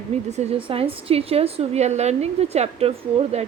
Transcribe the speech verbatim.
Me, this is your science teacher. So we are learning the chapter four, that